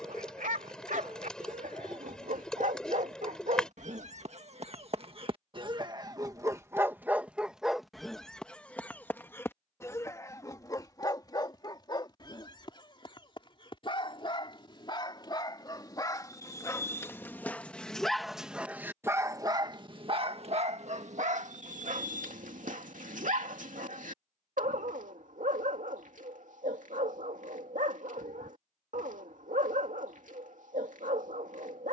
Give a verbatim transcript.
(no speech)